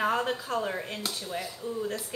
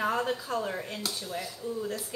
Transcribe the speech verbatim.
all the color into it. Ooh, this